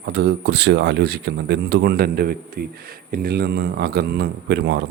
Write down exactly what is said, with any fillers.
അത് കുറിച്ച് ആലോചിക്കുന്നുണ്ട്. എന്തുകൊണ്ട് എൻ്റെ വ്യക്തി എന്നിൽ നിന്ന് അകന്ന് പെരുമാറുന്നു?